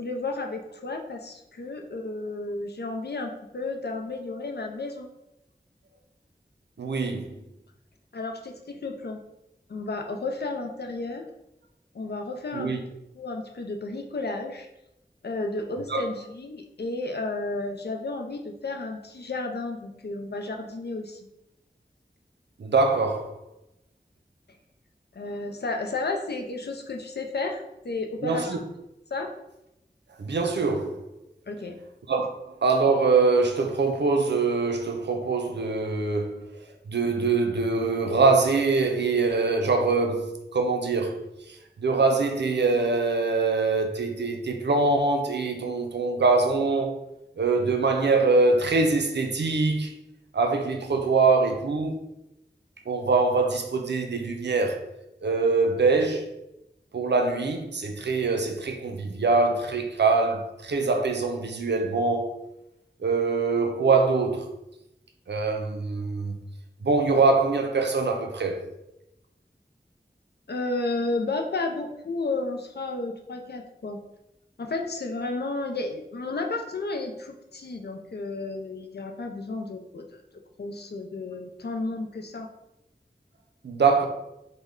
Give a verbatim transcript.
Je voulais voir avec toi parce que euh, j'ai envie un peu d'améliorer ma maison. Oui, Alors, je t'explique le plan. On va refaire l'intérieur, on va refaire un, oui, un petit peu de bricolage, euh, de homestaging et euh, j'avais envie de faire un petit jardin, donc euh, on va jardiner aussi. d'accord. Euh, ça, ça va, c'est quelque chose que tu sais faire? T'es Bien sûr, opérationnel pour ça? bien sûr. Ok. Ah, Alors, euh, je te propose, euh, je te propose de, de, de, de raser et euh, genre, euh, comment dire, de raser tes, euh, tes, tes, tes plantes et ton, ton gazon euh, de manière euh, très esthétique, avec les trottoirs et tout. On va, on va disposer des lumières euh, beige pour la nuit. C'est très, euh, c'est très convivial, très calme, très apaisant visuellement. Euh, quoi d'autre? Euh, Bon, il y aura combien de personnes à peu près? Euh, bah, pas beaucoup, euh, on sera euh, trois quatre quoi. En fait, c'est vraiment. il y a- Mon appartement il est tout petit, donc euh, il n'y aura pas besoin de, de, de grosses, de tant de monde que ça. D'accord.